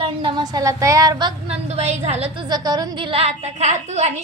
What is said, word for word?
अंडा मसाला तयार बघ नंदुबाई, झालं तुझं करून दिलं, आता खा तू आणि